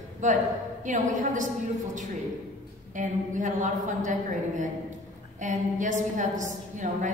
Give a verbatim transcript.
But, you know, we have this beautiful tree, and we had a lot of fun decorating it. And yes, we have this, you know, nice